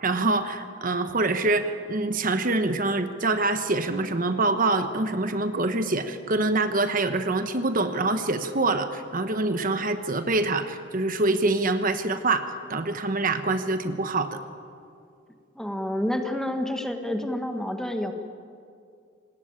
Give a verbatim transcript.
然后，嗯，或者是，嗯，强势女生叫他写什么什么报告，用什么什么格式写，咯楞大哥他有的时候听不懂，然后写错了，然后这个女生还责备他，就是说一些阴阳怪气的话，导致他们俩关系就挺不好的。哦，那他们就是这么闹矛盾有